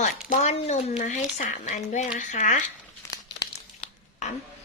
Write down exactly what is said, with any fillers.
หลอดป้อนนมมาให้สามอันด้วยนะคะ